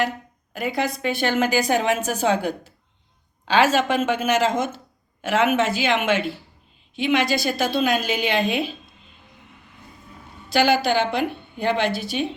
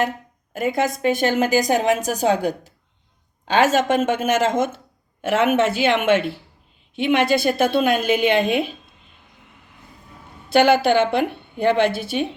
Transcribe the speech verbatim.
रेखा स्पेशलमध्ये सर्वांचं स्वागत। आज आपण बघणार आहोत रानभाजी आंबाडी। ही माझ्या शेतातून आणलेली आहे। चला तर आपण ह्या भाजीची